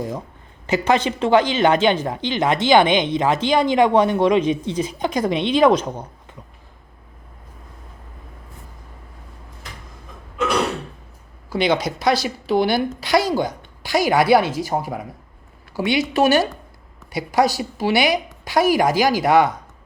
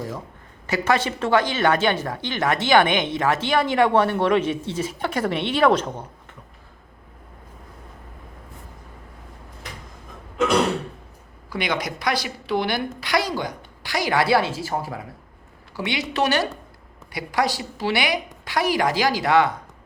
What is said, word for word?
거예요. 백팔십 도가 일 라디안이다. 일 라디안에 이 라디안이라고 하는 거를 이제, 이제 생략해서 그냥 일이라고 적어. 앞으로. 그럼 얘가 백팔십 도는 파이인 거야. 파이 라디안이지, 정확히 말하면. 그럼 일 도는 백팔십 분의 파이 라디안이다.